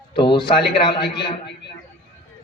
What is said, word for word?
तो सालिक राम जी की